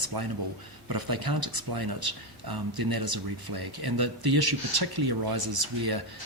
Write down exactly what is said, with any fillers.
explainable, but if they can't explain it, um, then that is a red flag. And the, the issue particularly arises where